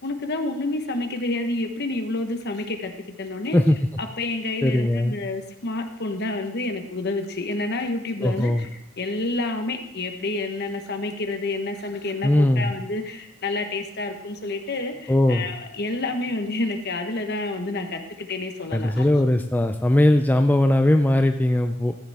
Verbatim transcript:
உனக்கு தான் ஒண்ணுமே சமைக்க தெரியாது. எப்படி நீ இவ்ளோ இது சமைக்க கத்துக்கிட்டனோனே, அப்ப என் கையில இருந்த சரிங்க. அந்த ஸ்மார்ட் ஃபோன் தான் வந்து எனக்கு உதவுச்சு. என்னன்னா, YouTubeல வந்து ஓஹோ! எல்லாமே எப்படி என்னென்ன சமைக்கிறது, என்ன சமைக்க என்ன போட்டா ம். வந்து நல்லா டேஸ்ட்டா இருக்கும்ன்னு சொல்லிட்டு, அ ஓ! எல்லாமே வந்து எனக்கு அதுல தான் வந்து நான் கத்துக்கிட்டேன்னே சொல்லலாம். கடைசில ஒரு ச சமையல் ஜாம்பவானாவே மாறிட்டீங்க அப்போ.